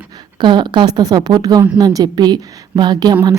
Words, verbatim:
కా కాస్త సపోర్ట్గా ఉంటుందని చెప్పి భాగ్య మన